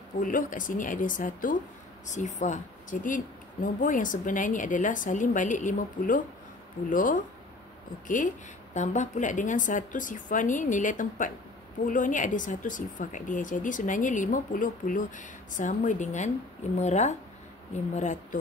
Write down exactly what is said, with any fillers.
puluh, kat sini ada satu sifar. Jadi nombor yang sebenar ni adalah salin balik lima puluh, puluh. Okey, tambah pula dengan satu sifar ni, nilai tempat puluh ni ada satu sifar kat dia. Jadi sebenarnya lima puluh, puluh sama dengan lima ratus.